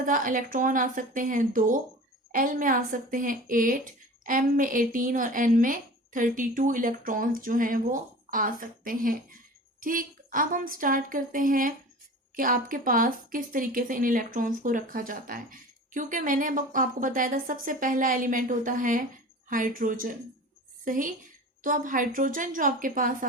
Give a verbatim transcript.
ज़्यादा इलेक्ट्रॉन आ सकते हैं दो, एल में आ सकते हैं एट, एम में एटीन और एन में थर्टी टू इलेक्ट्रॉन्स जो हैं वो आ सकते हैं। ठीक, अब हम स्टार्ट करते हैं कि आपके पास किस तरीके से इन इलेक्ट्रॉन्स को रखा जाता है। क्योंकि मैंने आपको बताया था सबसे पहला एलिमेंट होता है हाइड्रोजन, सही। तो अब हाइड्रोजन जो आपके पास